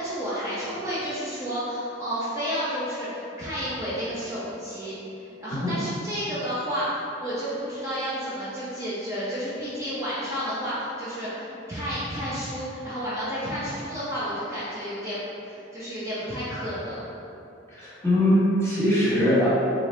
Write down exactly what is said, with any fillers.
但是我还是会就是说，呃，非要就是看一会那个手机。然后但是这个的话，我就不知道要怎么就解决了，就是毕竟晚上的话，就是看一看书，然后晚上再看书的话，我就感觉有点就是有点不太可能。嗯，其实，呃